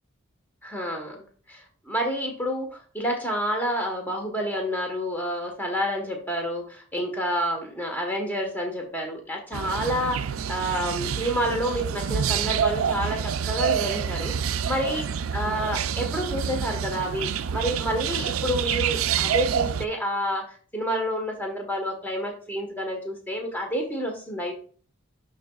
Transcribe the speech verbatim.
ఆ! మరి ఇప్పుడు ఇలా చాలా ఆహ్, 'బాహుబలి' అన్నారు, ఆహ్, 'సలార్' అని చెప్పారు, ఇంకా ఆహ్, 'అవెంజర్స్' అని చెప్పారు. ఇలా చాలా ఆహ్, సినిమాలలో మీకు నచ్చిన సందర్భాలు చాలా చక్కగా వివరించారు. మరి ఆహ్, ఎప్పుడో చూసేసారు కదా అవి. మరి మళ్ళీ ఇప్పుడు మీరు అవే చూస్తే ఆ సినిమాలలో ఉన్న సందర్భాలు, ఆ క్లైమాక్స్ సీన్స్ గనక చూస్తే మీకు అదే ఫీల్ వస్తుందా?